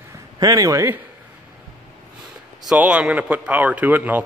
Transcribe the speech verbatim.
Anyway, so I'm gonna put power to it and I'll